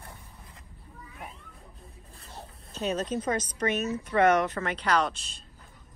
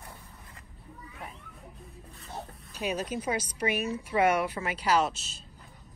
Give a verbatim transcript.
Okay, looking for a spring throw for my couch.